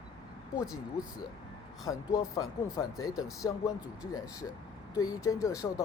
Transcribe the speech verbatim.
不仅如此，很多反共反贼等相关组织人士对于真正受到